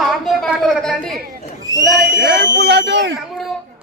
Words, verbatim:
ఆమెతో పాటు వాళ్ళ తండ్రి తమ్ముడు